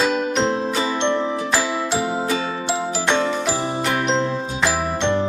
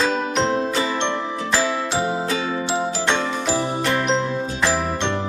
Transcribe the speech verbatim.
(no speech)